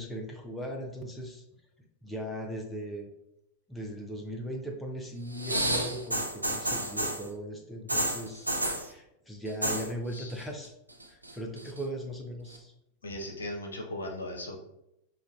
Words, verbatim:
creen que jugar, entonces ya desde, desde el dos mil veinte ponle sí porque no se dio todo este, entonces pues ya, ya no hay vuelta atrás. Pero tú qué juegas más o menos. Oye, si tienes mucho jugando eso.